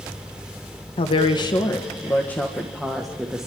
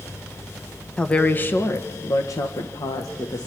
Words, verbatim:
How very short. Lord Chelford paused with a